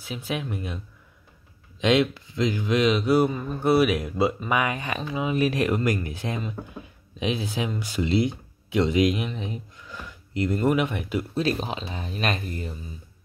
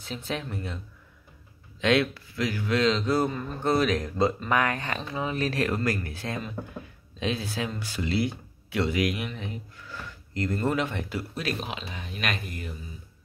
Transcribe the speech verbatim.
xem xét mình à. Đấy, bây giờ cứ cứ để đợi mai hãng nó liên hệ với mình để xem, đấy để xem xử lý kiểu gì nhá. Đấy thì mình cũng đã phải tự quyết định của họ là như này. Thì